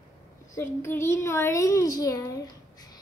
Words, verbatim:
Is it green orange here?